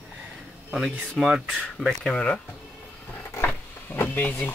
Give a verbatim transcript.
অনেক smart back camera, Beijing